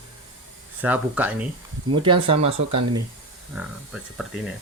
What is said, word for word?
Saya buka ini, kemudian saya masukkan ini, nah seperti ini.